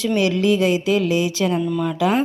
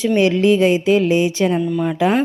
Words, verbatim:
మెల్లిగా అయితే లేచానన్నమాట.